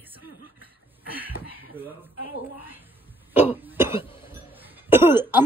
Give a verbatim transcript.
Oh, I'm